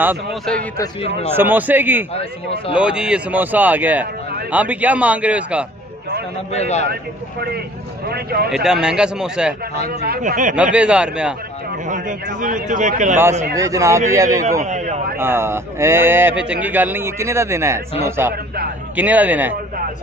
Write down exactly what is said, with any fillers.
आप समोसे की तस्वीर बना समोसे की समोसा। लो जी ये समोसा आ गया है। आप भी क्या मांग रहे हो इसका? नब्बे हजार। इतना महंगा समोसा है? हाँ जी नब्बे हजार रुपया। बस वे जनाब जी है देखो। हाँ फिर चंगी गल नहीं है। किन्ने दा देना है समोसा? किन्ने दा देना है?